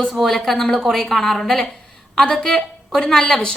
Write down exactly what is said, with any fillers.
പോലൊക്കെ നമ്മൾ കുറേ കാണാറുണ്ട് അല്ലേ. അതൊക്കെ ഒരു നല്ല വശം.